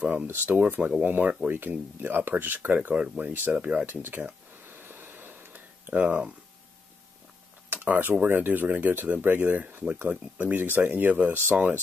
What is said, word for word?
from the store, from like a Walmart, or you can uh, purchase a credit card when you set up your iTunes account. Um, Alright, so what we're going to do is we're going to go to the regular, like, like the music site, and you have a song that's